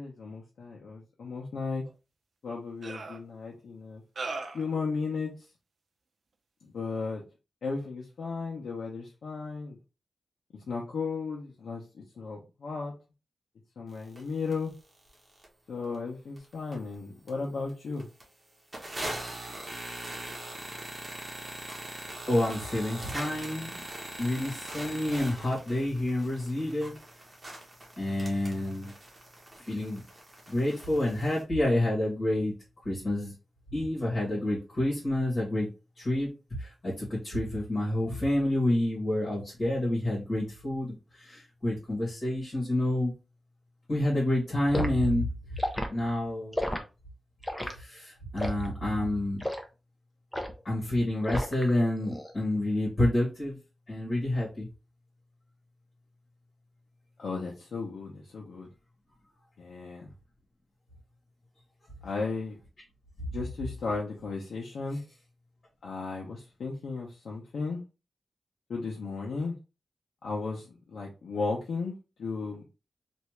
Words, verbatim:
It's almost night. Oh, it's almost night. Probably will be night in a few more minutes. But everything is fine. The weather is fine. It's not cold. It's not. It's not hot. It's somewhere in the middle. So everything's fine. And what about you? Oh, I'm feeling fine. Really sunny and hot day here in Brasilia, and feeling grateful and happy. I had a great Christmas Eve. I had a great Christmas, a great trip. I took a trip with my whole family. We were out together. We had great food, great conversations. You know, we had a great time, and now uh, I'm I'm feeling rested and and really productive and really happy. Oh, that's so good. That's so good. And I just to start the conversation, I was thinking of something through this morning. I was like walking through